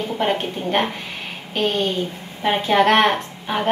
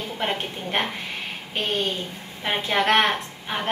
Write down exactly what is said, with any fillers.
para que tenga, eh, para que haga, haga